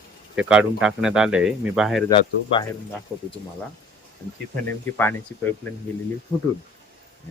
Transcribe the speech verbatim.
ते काढून टाकण्यात आलंय. मी बाहेर जातो, बाहेरून दाखवतो तुम्हाला. आणि तिथं नेमकी पाण्याची पाईपलाईन गेलेली फुटून